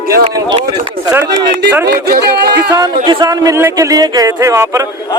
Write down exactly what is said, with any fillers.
sir sir किसान किसान मिलने के लिए गए थे वहाँ पर,